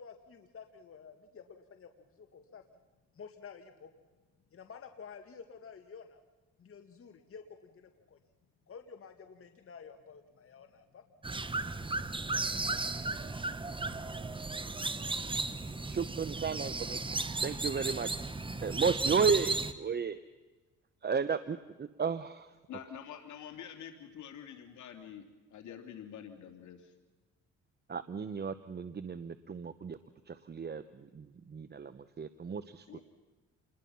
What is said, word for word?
Hii usafi wa miji ambayo imefanya vizuri kwa usafi, Moshi nayo ipo. Ina maana kwa hali hiyo tunayoiona ndio nzuri, je, uko kwingine kukoje? Kwa hiyo ndio maajabu mengi nayo ambayo tunayaona hapa. Shukrani sana information. Thank you very much. Eh, Moshi oye, oye. Aenda ah na namwambia mimi tu arudi nyumbani, hajarudi nyumbani muda mrefu. Ah, nyinyi watu wengine mmetumwa kuja kutuchafulia jina la Moshi yetu. Moshi siku